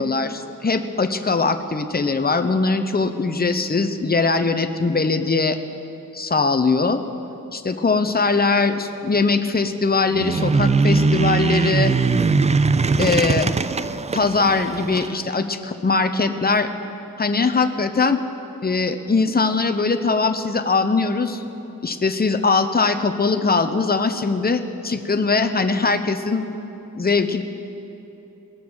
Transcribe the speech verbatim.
Hep açık hava aktiviteleri var. Bunların çoğu ücretsiz. Yerel yönetim, belediye sağlıyor. İşte konserler, yemek festivalleri, sokak festivalleri, e, pazar gibi işte açık marketler. Hani hakikaten e, insanlara böyle tamam sizi anlıyoruz. İşte siz altı ay kapalı kaldınız ama şimdi çıkın ve hani herkesin zevki